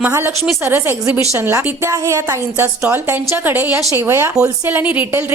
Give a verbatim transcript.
महालक्ष्मी सरस एक्झिबिशनला. तिथे आहे या ताईंचा स्टॉल. त्यांच्याकडे या शेवया होलसेल आणि रिटेल